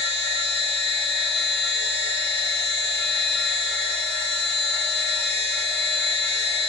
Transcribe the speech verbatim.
(no speech)